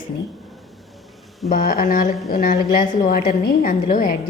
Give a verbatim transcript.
బా నాలుగు నాలుగు గ్లాసులు వాటర్ని అందులో యాడ్